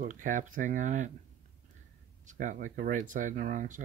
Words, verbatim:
little cap thing on it. It's got like a right side and a wrong side.